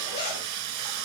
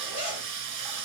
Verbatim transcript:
(no speech)